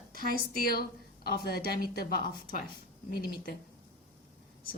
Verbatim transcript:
thigh steel of the diameter bar of twelve millimeter. So